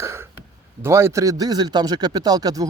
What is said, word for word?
Так, два і три дизель, там же капіталка двигун.